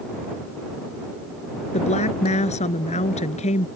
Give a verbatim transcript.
The black mass on the mountain came